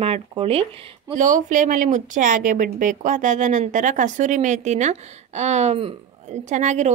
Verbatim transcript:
ಮಾಡ್ಕೊಳ್ಳಿ. ಲೋ ಫ್ಲೇಮಲ್ಲಿ ಮುಚ್ಚಿ ಹಾಗೆ ಬಿಡಬೇಕು. ಅದಾದ ನಂತರ ಕಸೂರಿ ಮೇಥಿನ ಚೆನ್ನಾಗಿ